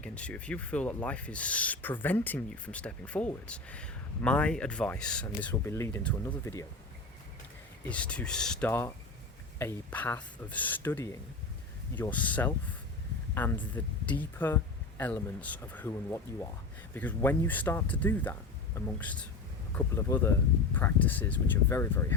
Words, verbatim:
against you, if you feel that life is preventing you from stepping forwards, my advice, and this will be leading to another video, is to start a path of studying yourself and the deeper elements of who and what you are. Because when you start to do that, amongst a couple of other practices which are very, very